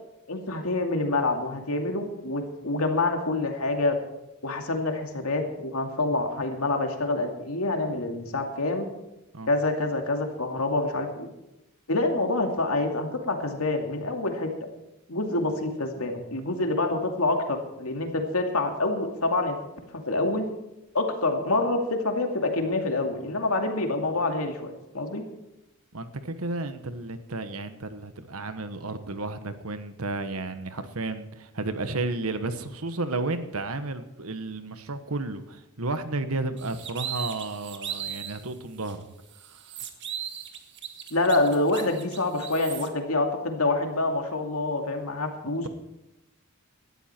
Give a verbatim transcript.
أنت هتعمل الملعب وهتعمله و- وجمعنا كل حاجة وحسبنا الحسابات وهنطلع هي- الملعب هيشتغل قد إيه، هنعمل الساعة بكام، اه. كذا كذا كذا في كهرباء مش عارف إيه. تلاقي الموضوع هيطلع هيت- هتطلع كسبان من أول حتة، جزء بسيط كسبان، الجزء اللي بعده هتطلع أكتر لأن أنت بتدفع في أول، طبعا أنت بتدفع في الأول أكتر مرة بتدفع فيها بتبقى كمية في الأول، إنما بعدين بيبقى الموضوع على الهادي شوية، فاهم قصدي؟ ما انت كده كده انت اللي انت يعني انت اللي هتبقى عامل الارض لوحدك، وانت يعني حرفيا هتبقى شايل الليلة، بس خصوصا لو انت عامل المشروع كله لوحدك، دي هتبقى بصراحة يعني هتقطم ظهرك. لا لا لوحدك دي صعبة شوية، يعني لوحدك دي أعتقد ده واحد بقى ما شاء الله فاهم معاه فلوس